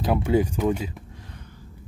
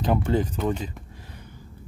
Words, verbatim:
комплект вроде.